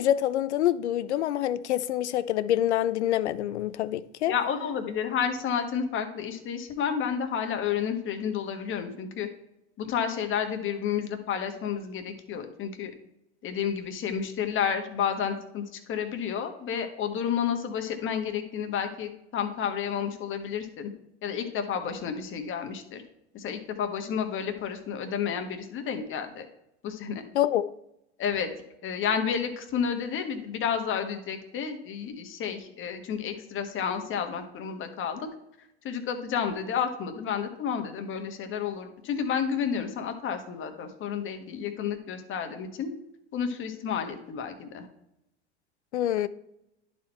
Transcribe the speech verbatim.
ücret alındığını duydum ama hani kesin bir şekilde birinden dinlemedim bunu tabii ki. Ya, o da olabilir. Her sanatçının farklı işleyişi var. Ben de hâlâ öğrenim sürecinde olabiliyorum. Çünkü bu tarz şeyler de birbirimizle paylaşmamız gerekiyor. Çünkü dediğim gibi şey, müşteriler bazen sıkıntı çıkarabiliyor ve o durumla nasıl baş etmen gerektiğini belki tam kavrayamamış olabilirsin. Ya da ilk defa başına bir şey gelmiştir. Mesela ilk defa başıma böyle parasını ödemeyen birisi de denk geldi bu sene. O! Evet, e, yani belli kısmını ödedi, bi- biraz daha ödeyecekti. E, Şey, e, çünkü ekstra seans yazmak durumunda kaldık. Çocuk atacağım dedi, atmadı. Ben de tamam dedim, böyle şeyler olur. Çünkü ben güveniyorum, sen atarsın zaten, sorun değil diye yakınlık gösterdiğim için bunu suistimal etti belki de. Hımm.